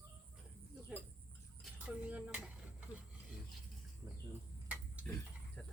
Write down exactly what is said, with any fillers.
ลูกเห็ดคนมีเงินน้ำหมก